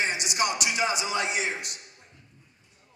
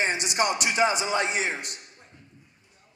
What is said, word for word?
It's called two thousand Light Years.